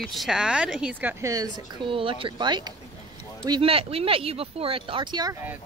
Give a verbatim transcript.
Chad, he's got his cool electric bike. We've met we met you before at the R T R? At